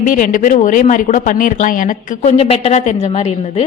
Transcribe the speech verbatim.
Maybe ரெண்டு பேரும் ஒரே மாதிரி கூட பண்ணியிருக்கலாம், எனக்கு கொஞ்சம் பெட்டரா தெரிஞ்ச மாதிரி இருந்தது.